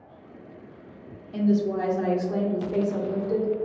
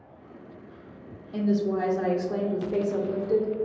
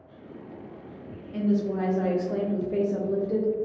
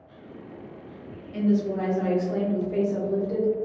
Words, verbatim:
In this wise I exclaimed with face uplifted.